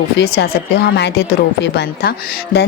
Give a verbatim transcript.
Ropeway से जा सकते हो। हम आए थे तो रोपवे बंद था। देन